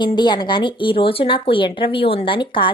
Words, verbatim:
హిందీ అనగానే ఈ రోజు నాకు ఇంటర్వ్యూ ఉందని